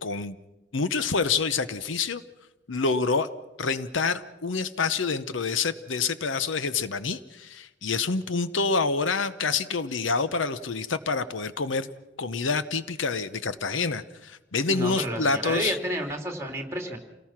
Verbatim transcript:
con mucho esfuerzo y sacrificio, logró rentar un espacio dentro de ese, de ese pedazo de Getsemaní, y es un punto ahora casi que obligado para los turistas para poder comer comida típica de, de Cartagena. Venden no, unos platos... Debía tener una sazón impresionante.